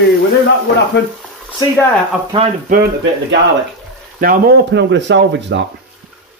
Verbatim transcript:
We knew that would happen. See there, I've kind of burnt a bit of the garlic. Now I'm hoping I'm going to salvage that.